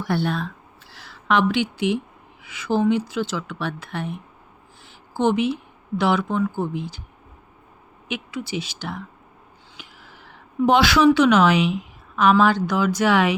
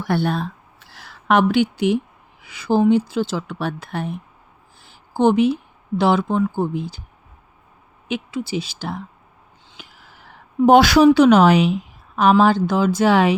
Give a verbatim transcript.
খেলা। আবৃত্তি সৌমিত্র চট্টোপাধ্যায়। কবি দর্পণ কবির। একটু চেষ্টা। বসন্ত নয়, আমার দরজায়